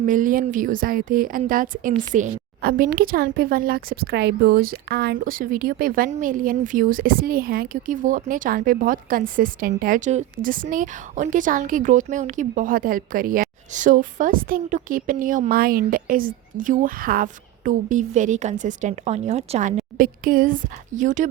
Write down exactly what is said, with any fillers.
Million views आए थे and that's insane. अब इनके चैनल पे वन लाख सब्सक्राइबर्स एंड उस वीडियो पे वन मिलियन व्यूज़ इसलिए हैं क्योंकि वो अपने चैनल पे बहुत कंसिस्टेंट है, जो जिसने उनके चैनल की ग्रोथ में उनकी बहुत हेल्प करी है। So first thing to keep in your mind is you have to be very consistent on your channel because YouTube